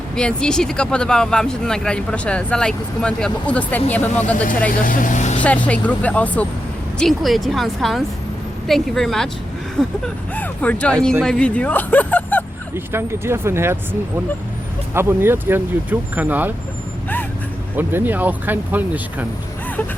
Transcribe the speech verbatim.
Więc jeśli tylko podobało Wam się to nagranie, proszę zalajkuj, skomentuj albo udostępnij, aby mogła docierać do szerszej grupy osób. Dziękuję Ci, Hans Hans. Thank you very much for joining my video. Ich danke dir von Herzen und abonniert Ihren YouTube-Kanal. Und wenn ihr auch kein Polnisch könnt,